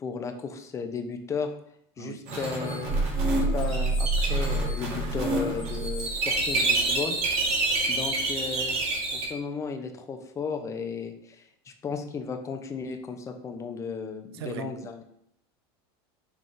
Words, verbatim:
pour la course des buteurs, juste euh, euh, après euh, le buteur euh, de Sporting Lisbonne. Donc euh, en ce moment, il est trop fort et je pense qu'il va continuer comme ça pendant de, C'est de vrai. longues années.